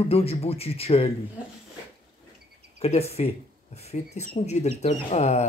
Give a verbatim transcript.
de Botticelli. Cadê a Fê? A Fê tá escondida ali, tá? Ah.